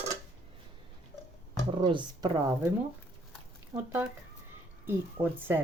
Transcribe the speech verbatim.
розправимо отак. І оце